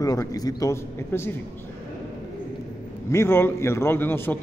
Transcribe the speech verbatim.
los requisitos específicos. Mi rol y el rol de nosotros